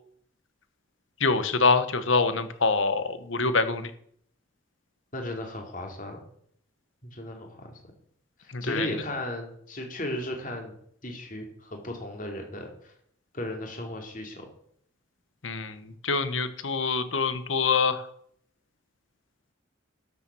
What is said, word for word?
九十刀，九十刀我能跑五六百公里。那真的很划算了，真的很划算。其实也对，看，其实确实是看地区和不同的人的个人的生活需求。嗯，就你住多伦多，